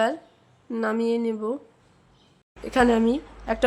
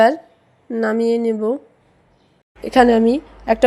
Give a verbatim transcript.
আর নামিয়ে নেব। এখানে আমি একটা